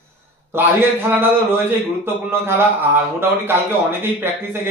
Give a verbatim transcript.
তো আজকের খেলাটা তো রয়েছে গুরুত্বপূর্ণ খেলা, আর মোটামুটি কালকে অনেকেই প্র্যাকটিসে